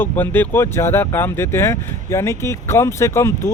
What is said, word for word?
लोग बंदे को ज़्यादा काम देते हैं, यानी कि कम से कम दो